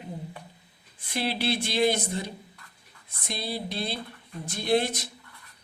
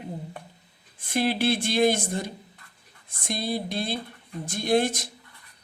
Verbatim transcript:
C D G H ধরি, C D G H